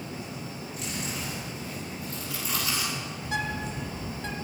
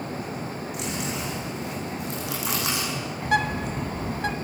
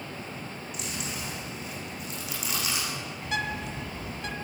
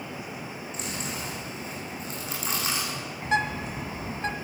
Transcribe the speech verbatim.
(no speech)